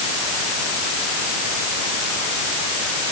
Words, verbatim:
(no speech)